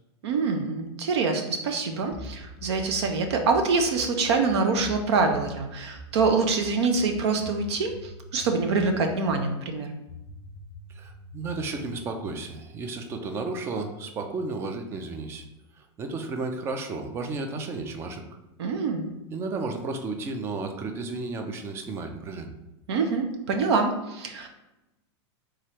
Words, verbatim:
М, интересно, спасибо за эти советы. А вот если случайно нарушила правила я, то лучше извиниться и просто уйти, чтобы не привлекать внимания, например. На этот счет не беспокойся. Если что-то нарушило, спокойно и уважительно извинись. Но это воспринимает хорошо. Важнее отношения, чем ошибка. М, Иногда можно просто уйти, но открытые извинения обычно снимают напряжение. мгм, поняла.